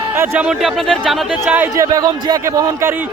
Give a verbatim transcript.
যেমনটি আপনাদের জানাতে চাই যে বেগম জিয়াকে বহনকারী